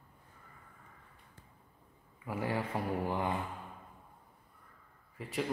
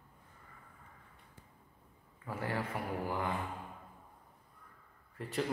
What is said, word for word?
Và đây là phòng ngủ phía trước